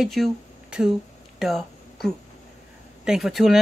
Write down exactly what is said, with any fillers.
you to the group. Thanks for tuning in.